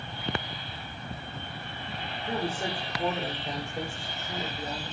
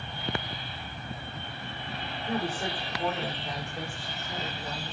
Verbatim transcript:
Research reporter against institutional ideology.